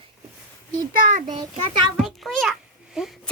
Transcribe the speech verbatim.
이따 내가 잡을 거야.